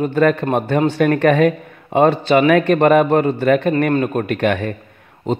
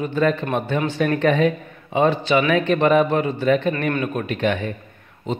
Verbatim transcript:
रुद्राक्ष मध्यम श्रेणी का है और चने के बराबर रुद्राक्ष निम्न कोटि का है।